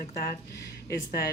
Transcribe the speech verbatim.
like that is that